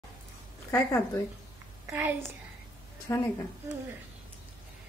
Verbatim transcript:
काय खातोय? काय छान आहे का?